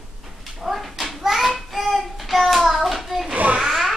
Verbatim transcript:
What does the open that?